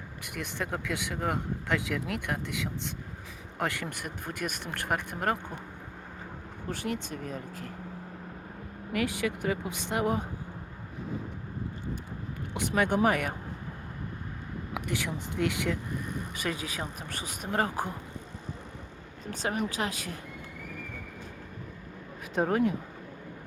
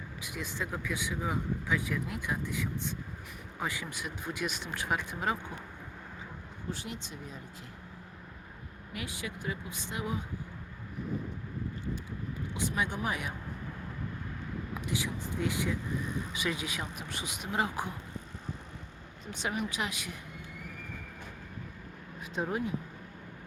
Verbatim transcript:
trzydziestego pierwszego października tysiąc osiemset dwudziestym czwartym roku w Łużnicy Wielkiej, mieście, które powstało ósmego maja w tysiąc dwieście sześćdziesiątym szóstym roku. W tym samym czasie w Toruniu